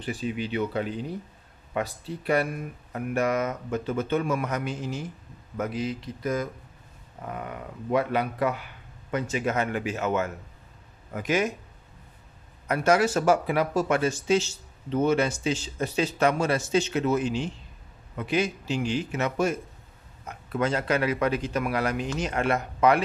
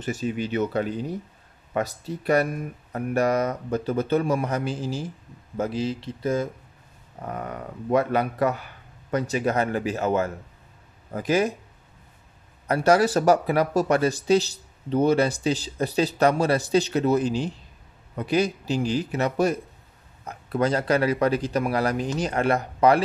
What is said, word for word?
Sesi video kali ini, pastikan anda betul-betul memahami ini bagi kita uh, buat langkah pencegahan lebih awal. Okey. Antara sebab kenapa pada stage dua dan stage uh, stage pertama dan stage kedua ini okey tinggi, kenapa kebanyakan daripada kita mengalami ini adalah paling